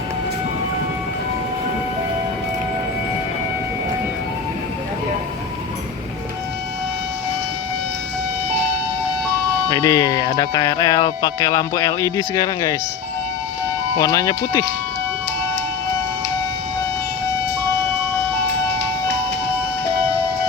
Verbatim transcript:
Ini ada K R L pakai lampu L E D sekarang guys, warnanya putih.